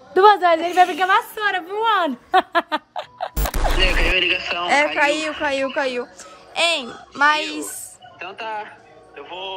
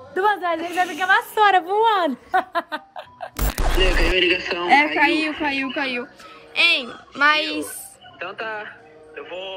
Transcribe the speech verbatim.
Duas vezes, ele vai vir com a vassoura voando. Caiu a ligação. É, caiu, caiu, caiu. Hein, mas... Então tá, eu vou...